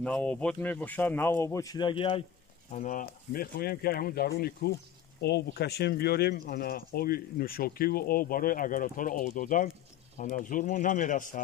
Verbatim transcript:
نوابات میباشد، نوابات چیدگی انا میخوایم که همون درون کو آب بکشیم بیاریم، انا آب نوشاکی و آب برای اگراتار آب دادن انا زورمون نمیرسه.